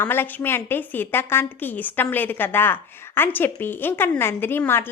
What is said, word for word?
రామలక్ష్మి అంటే సీతాకాంత్కి ఇష్టం లేదు కదా అని చెప్పి ఇంకా నందిని మాటలు